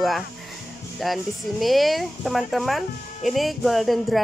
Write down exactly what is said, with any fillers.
Dan di sini teman-teman, ini golden dragon